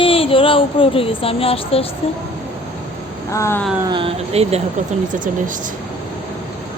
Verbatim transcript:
এই যে ওরা উপরে উঠে গেছে, আমি আস্তে আস্তে আর এই দেখো কত নিচে চলে এসছে।